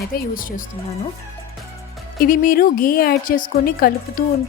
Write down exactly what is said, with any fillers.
అయితే యూజ్ చేస్తున్నాను. ఇది మీరు ఘీ యాడ్ చేసుకొని కలుపుతూ